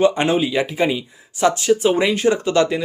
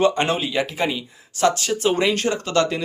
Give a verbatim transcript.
अनवली या ठिकाणी सातशे चौऱ्याऐंशी रक्तदात्यांनी